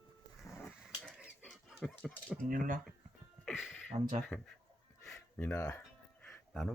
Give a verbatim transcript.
일로 와. 앉아. 미나, 나는